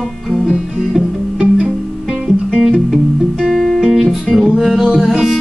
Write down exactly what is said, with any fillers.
Just a little less